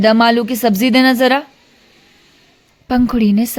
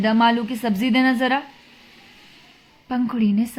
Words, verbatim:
दम आलू की सब्जी देना जरा। पंखुड़ी ने